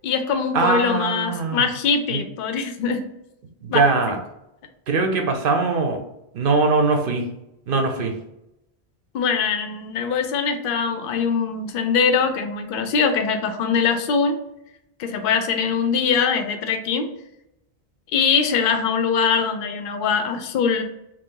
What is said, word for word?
Y es como un pueblo más, Ah, más hippie, y- podría ser. Va, sí. ya, creo que pasamos. No, no, no fui. No, no fui. Bueno, en el Bolsón está, hay un sendero que es muy conocido, que es el Cajón del Azul, que se puede hacer en un día desde trekking, y llegas a un lugar donde hay un agua azul